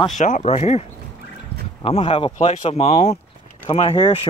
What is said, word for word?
My shop right here. I'm gonna have a place of my own. Come out here, show